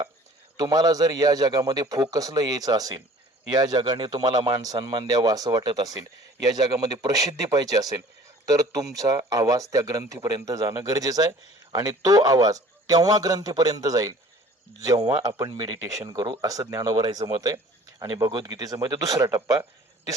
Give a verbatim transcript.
तुम्हाला जर या जगामध्ये फोकसला यायचं असेल, या जगाने तुम्हाला मान सन्मान द्यावा असं वाटत असेल, या जगामध्ये प्रसिद्धी पाहिजे असेल, तर तुमचा आवाज त्या ग्रंथीपर्यंत जाणं गरजेचं आहे. आणि तो आवाज तेव्हा ग्रंथीपर्यंत जाईल जेव्हा आपण मेडिटेशन करू, असं ज्ञानोबरायचं मत आहे. आणि भगवद्गीतेचं मत आहे दुसरा टप्पा,